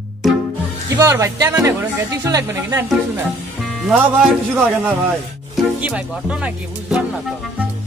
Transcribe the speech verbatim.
কি বাবার ভাই কেন না করেন টিস্যু লাগবে নাকি? না টিস্যু না। না ভাই টিস্যু লাগে না ভাই। কি ভাই ঘটনা কি বুঝলাম না তো।